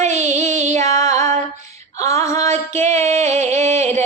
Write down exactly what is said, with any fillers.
आहा के